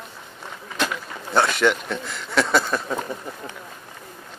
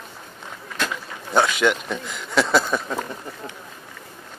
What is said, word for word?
Oh shit.